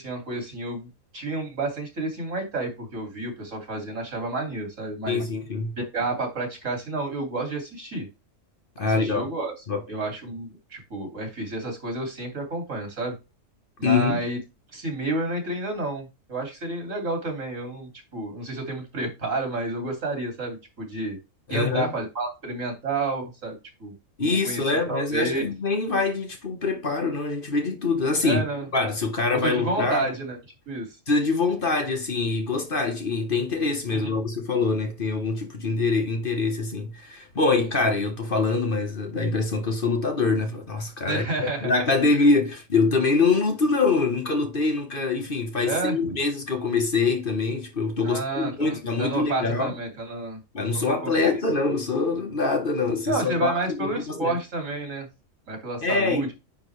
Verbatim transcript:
uma coisa assim, eu tinha bastante interesse em Muay Thai, porque eu vi o pessoal fazendo, achava maneiro, sabe? Mas sim, sim, sim. pegar pra praticar assim, não, eu gosto de assistir. Ah, assistir legal. eu gosto. Legal. Eu acho, tipo, U F C, essas coisas eu sempre acompanho, sabe? Mas uhum. esse meio eu não entrei ainda não. Eu acho que seria legal também. Eu não, tipo, não sei se eu tenho muito preparo, mas eu gostaria, sabe? Tipo, de tentar uhum. fazer fala experimental, sabe? Tipo. Isso, é, mas a gente nem vai de, tipo, preparo, não. A gente vê de tudo. Assim, é, claro, se o cara vai lutar... de vontade, né? Tipo isso. Precisa de vontade, assim, e gostar. E tem interesse mesmo, como você falou, né? Que tem algum tipo de interesse, assim. Bom, e, cara, eu tô falando, mas dá a impressão que eu sou lutador, né? Nossa, cara, na academia. Eu também não luto, não. Eu nunca lutei, nunca... Enfim, faz é? seis meses que eu comecei também. Tipo, eu tô gostando ah, muito, tá, tá muito legal. Também, tá no... Mas não sou um atleta, não. Não sou nada, não. Assim, não, você vai mais pelo esporte também, né? Vai pela é, saúde.